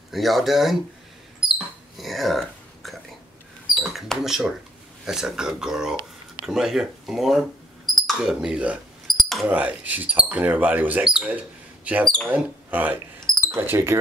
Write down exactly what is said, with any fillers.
Are y'all done? Yeah. Okay. All right, come to my shoulder. That's a good girl. Come right here. More. Good, Mila. All right. She's talking to everybody. Was that good? Did you have fun? All right. Look right here. Give